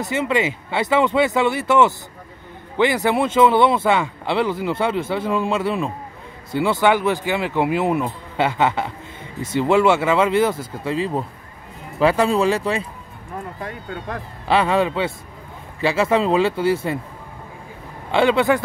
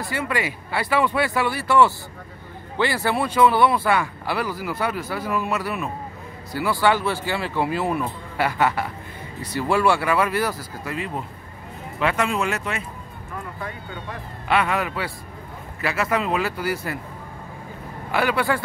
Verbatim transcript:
Siempre, ahí estamos pues, saluditos. Cuídense mucho, nos vamos a, a ver los dinosaurios, a ver si no nos muerde uno. Si no salgo es que ya me comió uno. Y si vuelvo a grabar videos es que estoy vivo. Pues ahí está mi boleto, ¿eh? No, no está ahí, pero pasa. Ah, a ver pues, que acá está mi boleto, dicen. A ver pues, ahí está.